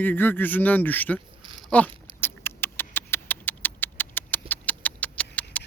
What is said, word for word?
Gökyüzünden düştü. Ah!